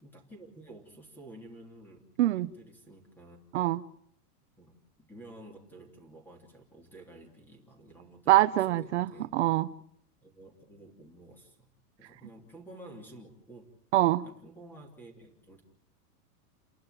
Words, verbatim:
딱히 뭐 그게 없었어. 왜냐면은 응, 애들 있으니까 어, 뭐 유명한 것들을 좀 먹어야 되잖아. 뭐 우대갈비 막 이런 것들 맞아, 맞아. 있었는데 어, 뭐 그런 거 못 먹었어. 그래서 그냥 평범한 음식 먹고 어. 그냥 평범하게 좀